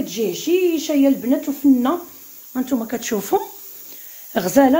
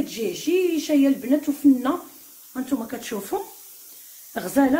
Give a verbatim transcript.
تجي شيشه يا البنات وفنا هانتوما كتشوفوا غزاله